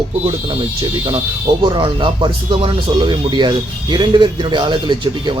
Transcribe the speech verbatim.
ஒப்பு கொடுத்து நம்ம ஜெபிக்கணும். ஒவ்வொரு நாள்னா பரிசுத்தமான சொல்லவே முடியாது. இரண்டு பேர் என்னுடைய ஆலயத்தில் ஜெபிக்க